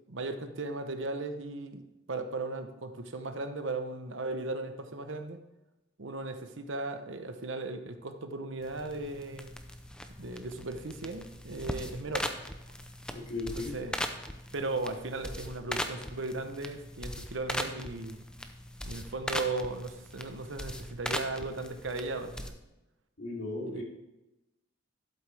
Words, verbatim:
mayor cantidad de materiales y para, para una construcción más grande, para un, habilitar un espacio más grande, uno necesita, eh, al final, el, el costo por unidad de, de, de superficie eh, es menor. Entonces, pero al final es una producción súper grande, quinientos kilos al mes, y, y en el fondo no se, no se necesitaría algo tan descabellado. No, okay.